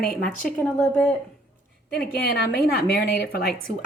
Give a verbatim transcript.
marinate my chicken a little bit. Then again, I may not marinate it for like two